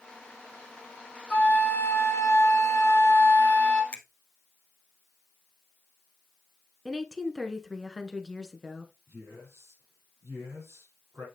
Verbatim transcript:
In eighteen thirty-three, a hundred years ago. Yes, yes,